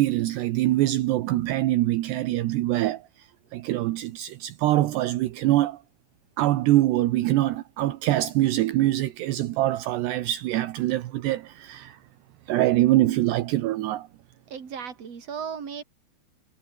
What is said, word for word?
It's like the invisible companion we carry everywhere. Like you know, it's it's, it's a part of us. We cannot outdo or we cannot outcast music. Music is a part of our lives. We have to live with it, all right, even if you like it or not. Exactly. So maybe